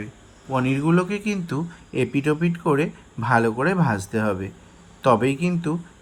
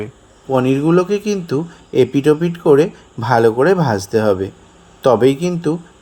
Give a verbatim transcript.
পনিরগুলোকে কিন্তু এপিট ওপিট করে ভালো করে ভাজতে হবে, তবেই কিন্তু